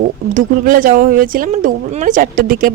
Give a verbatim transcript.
দুপুরবেলা যাওয়া ভেবেছিলাম, দুপুর মানে চারটের দিকে